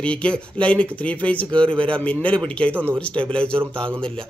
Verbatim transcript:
Three K line three phase കയറി വരാം, മിന്നൽ പിടിക്കുക, ഇതൊന്നും ഒരു സ്റ്റെബിലൈസറും താങ്ങുന്നില്ല.